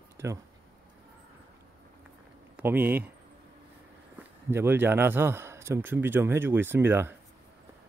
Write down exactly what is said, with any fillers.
좀 봄이 이제 멀지 않아서 좀 준비 좀 해주고 있습니다.